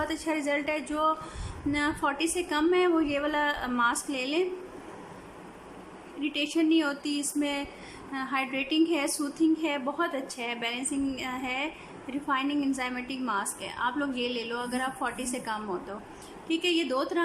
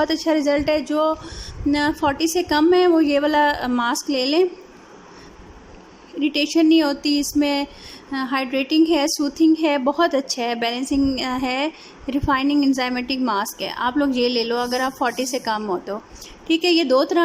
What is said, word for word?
बहुत अच्छा रिज़ल्ट है। जो फोर्टी से कम है वो ये वाला मास्क ले लें, इरिटेशन नहीं होती इसमें, हाइड्रेटिंग है, सूथिंग है, बहुत अच्छा है, बैलेंसिंग है, रिफाइनिंग एंजाइमेटिक मास्क है। आप लोग ये ले लो अगर आप फोर्टी से कम हो तो। ठीक है, ये दो तरह